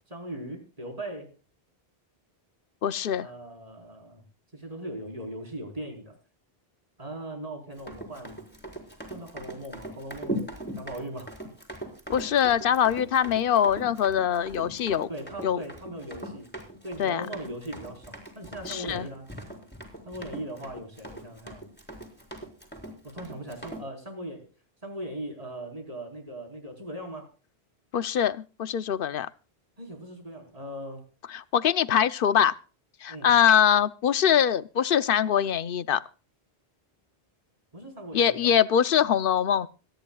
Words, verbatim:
章鱼、刘备，不是，呃，这些都是有有有游戏有电影的。啊，那 OK，那我们换换到《红楼梦》，《红楼梦》贾宝玉吗？不是贾宝玉，他没有任何的游戏有对，他有，对他没有游戏，对《对啊，红楼梦》的游戏比较少。但现在《三国演义》是，呢，《三国演义》的话有谁？我想想看，我突然想不起来。三呃，《三国演三国演义》呃，那个那个那个诸葛亮吗？不是不是诸葛亮，哎，也不是诸葛亮。呃，我给你排除吧，嗯，呃，不是不是《三国演义》的，不是《三国演义》的。也也不是《红楼梦》，